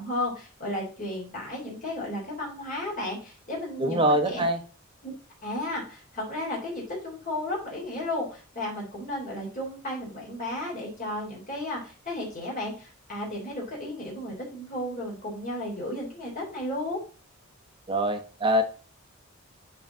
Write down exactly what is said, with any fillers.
hơn, gọi là, truyền tải những cái, gọi là, cái văn hóa á bạn, để mình Đúng những bạn rồi, rất trẻ hay. ừm, à, thật ra là cái dịp Tết Trung thu rất là ý nghĩa luôn, và mình cũng nên, gọi là, chung tay mình quảng bá để cho những cái, a, thế hệ trẻ bạn, à, tìm thấy được cái ý nghĩa của ngày Tết Trung thu, rồi mình cùng nhau là giữ gìn cái ngày Tết này luôn. Rồi, à